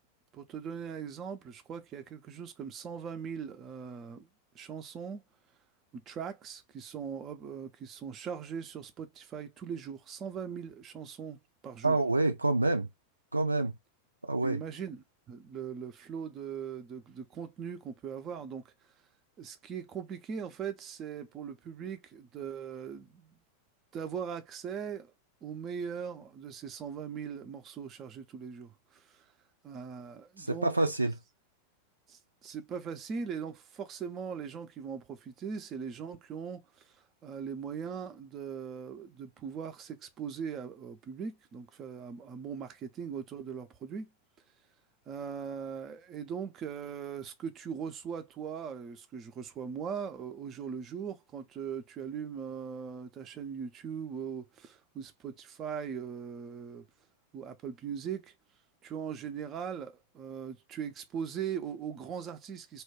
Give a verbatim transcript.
Pour te donner un exemple, je crois qu'il y a quelque chose comme cent vingt mille euh, chansons ou tracks qui sont, euh, qui sont chargées sur Spotify tous les jours. cent vingt mille chansons par Ah jour. ouais, quand même, quand même. Ah ouais. Imagine le, le flot de, de, de contenu qu'on peut avoir. Donc, ce qui est compliqué, en fait, c'est pour le public de, d'avoir accès au meilleur de ces cent vingt mille morceaux chargés tous les jours. Euh, C'est pas donc, facile. c'est pas facile et donc forcément les gens qui vont en profiter, c'est les gens qui ont euh, les moyens de, de pouvoir s'exposer à- au public, donc faire un, un bon marketing autour de leurs produits. Euh, et donc euh, ce que tu reçois toi, euh, ce que je reçois moi euh, au jour le jour, quand euh, tu allumes euh, ta chaîne YouTube ou, ou Spotify euh, ou Apple Music, tu as en général, euh, tu es exposé aux, aux grands artistes qui